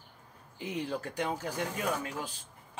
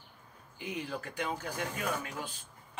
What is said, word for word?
Y lo que tengo que hacer yo, amigos,